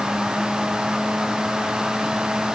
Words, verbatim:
(no speech)